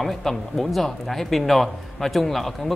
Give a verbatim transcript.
ấy, tầm bốn giờ thì đã hết pin rồi. Nói chung là ở cái mức